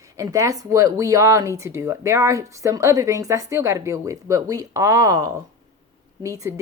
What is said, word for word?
And that's what we all need to do. There are some other things I still got to deal with, but we all need to